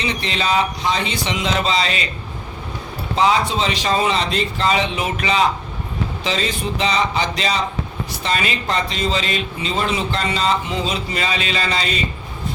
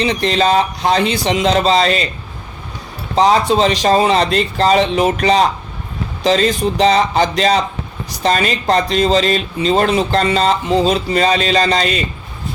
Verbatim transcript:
तेला हाही संदर्भ आहे। पाच वर्षाहून अधिक काळ लोटला तरी सुद्धा अद्याप स्थानिक पातळीवरील निवडणुकांना मुहूर्त मिळालेला नाही।